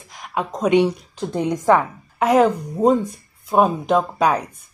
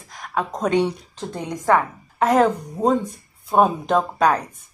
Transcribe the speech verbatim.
according to Daily Sun. I have wounds from dog bites.